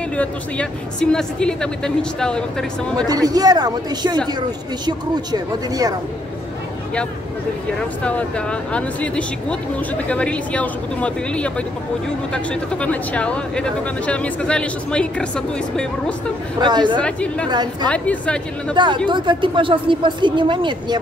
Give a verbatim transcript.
То, что я семнадцать лет об этом мечтала, и во-вторых, самому... Модельером? Это еще, Са... еще круче, модельером. Я модельером стала, да. А на следующий год мы уже договорились, я уже буду моделью, я пойду по подиуму, так что это только начало. Это да. только начало. Мне сказали, что с моей красотой, с моим ростом Правильно. обязательно, Правильно. обязательно на да, подиум. Да, только ты, пожалуйста, не последний момент не